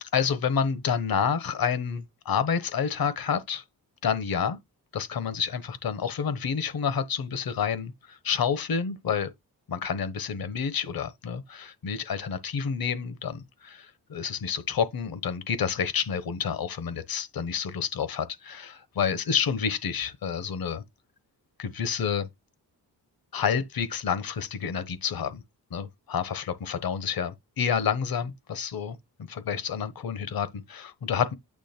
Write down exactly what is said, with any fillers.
Also, wenn man danach einen Arbeitsalltag hat, dann ja. Das kann man sich einfach dann, auch wenn man wenig Hunger hat, so 'n bisschen reinschaufeln, weil man kann ja 'n bisschen mehr Milch oder, ne, Milchalternativen nehmen, dann ist es nicht so trocken und dann geht das recht schnell runter, auch wenn man jetzt da nicht so Lust drauf hat. Weil es ist schon wichtig, äh, so 'ne gewisse halbwegs langfristige Energie zu haben, ne? Haferflocken verdauen sich ja eher langsam, was so im Vergleich zu anderen Kohlenhydraten und da hat